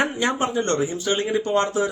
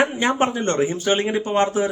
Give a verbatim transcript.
ഞാൻ പറഞ്ഞല്ലോ റഹീം സ്റ്റേർലിങ്ങിന്റെ ഇപ്പൊ വാർത്ത